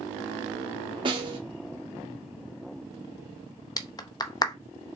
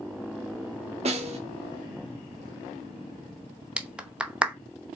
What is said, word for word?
(no speech)